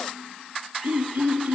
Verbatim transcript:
(no speech)